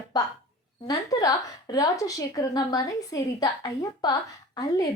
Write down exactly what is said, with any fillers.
ನಂತರ ರಾಜಶೇಖರನ ಮನೆ ಸೇರಿದ ಅಯ್ಯಪ್ಪ ಅಲ್ಲೇ